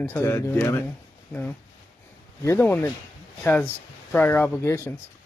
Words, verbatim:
Until God you do damn anything. it. No. You're the one that has prior obligations.